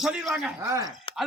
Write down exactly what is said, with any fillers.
சொல்லிடுவாங்க.